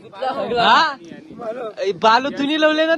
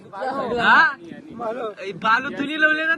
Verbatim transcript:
हा बालू तुम्ही लावले ना